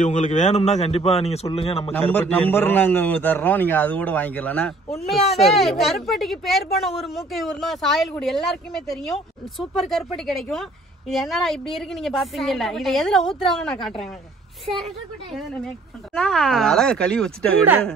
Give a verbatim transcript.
உங்களுக்கு வேணும்னா கண்டிப்பா நீங்க சொல்லுங்க. நம்ம நம்பர் நம்பர் நாங்க தர்றோம், நீங்க அது கூட வாங்கிக்கலாம். உண்மையாவே கருப்பட்டிக்கு பேர் போன ஒரு மூக்கை ஊர்னா சாயல்குடி எல்லாருக்குமே தெரியும். சூப்பர் கருப்பட்டி கிடைக்கும். இது என்னடா இப்படி இருக்கு நீங்க பாப்பீங்கல்ல, இதை எதுல ஊத்துறாங்க நான் காட்டுறேன். அழகா கழுவி வச்சுட்டாங்க.